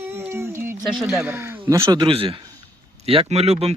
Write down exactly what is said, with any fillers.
Це шедевр. Ну що, друзі, як ми любимо